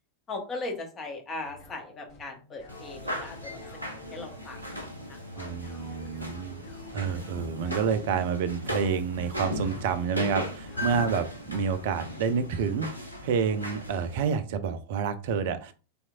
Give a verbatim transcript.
เขาก็เลยจะใช้ อาศัยแบบการเปิดเพลง แล้วก็อาจจะแบบสะกิดให้เราฟังมากกวอ่ืา ม เออ ๆ มันก็เลยกลายมาเป็นเพลงในความทรงจำใช่ไหมครับ? เมื่อแบบมีโอกาสได้นึกถึงเพลง เอ่อ แค่อยากจะบอกว่ารักเธอเนี่ย